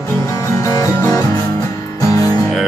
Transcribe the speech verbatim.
(no speech)